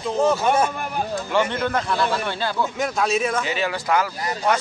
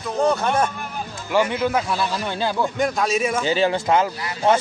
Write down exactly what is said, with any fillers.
ल खाना ल मिठो न खाना खानु हैन अब मेरो थाल हेरियो ल हेरियो ल थाल